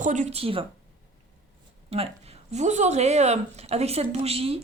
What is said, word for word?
productive. Ouais. Vous aurez, euh, avec cette bougie,